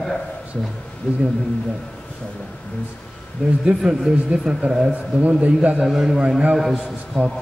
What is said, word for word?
So there's gonna be that. There's there's different there's different qira'ats. The one that you guys are learning right now is, is called